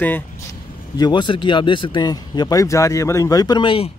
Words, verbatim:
सकते हैं ये वॉशर की आप देख सकते हैं, ये पाइप जा रही है मतलब इन वाइपर में ही